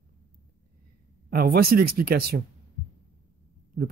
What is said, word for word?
Alors voici l'explication.